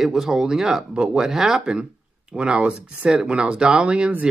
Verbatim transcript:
it was holding up. But what happened when I was set when I was dialing in zero